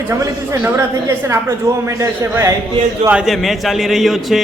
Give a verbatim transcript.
જમી લીધું છે, નવરા થઈ ગયા છે ને આપણે જોવા માંડ્યા છે ભાઈ આઈપીએલ. જો આજે મેચ ચાલી રહ્યો છે